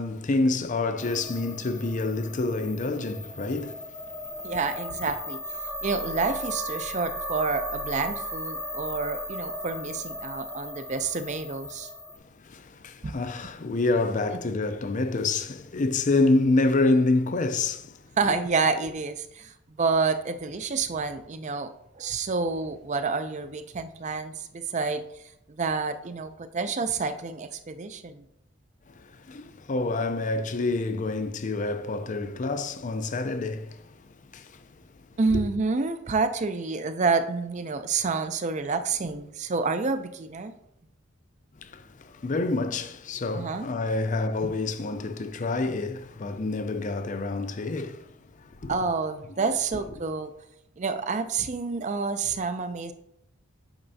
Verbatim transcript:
Things are just meant to be a little indulgent, right? Yeah, exactly. You know, life is too short for a bland food or, you know, for missing out on the best tomatoes. Ah, we are back to the tomatoes. It's a never ending quest. Yeah, it is. But a delicious one, you know. So, what are your weekend plans beside that, you know, potential cycling expedition? Oh, I'm actually going to a pottery class on Saturday. Mm-hmm. Pottery, that, mm, you know, sounds so relaxing. So, are you a beginner? Very much so. Uh-huh. I have always wanted to try it, but never got around to it. Oh, that's so cool. You know, I've seen uh, some amazing